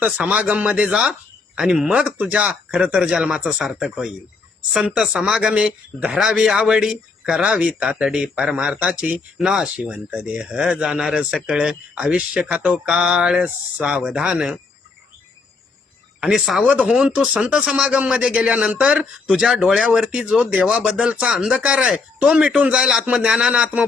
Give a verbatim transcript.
संत समागम मध्ये जा आणि मग तुझ्या खरं तर जन्माचं सार्थक होईल. संत समागमे धरावी आवडी, करावी तातडी परमार्थाची, नाशिवंत देह जाणार सकळ, आयुष्य खातो काळ सावधान. आणि सावध होऊन तू संत समागम मध्ये गेल्यानंतर तुझ्या डोळ्यावरती जो देवाबद्दलचा अंधकार आहे तो मिटून जाईल. आत्मज्ञानानं आत्म